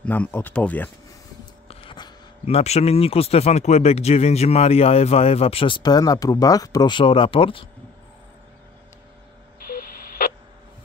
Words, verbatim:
nam odpowie. Na przemienniku Stefan Kłebek dziewięć, Maria Ewa Ewa przez P na próbach. Proszę o raport.